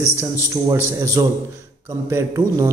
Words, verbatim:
resistance towards azole compared to non